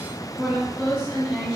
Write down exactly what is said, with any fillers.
For the close and anxious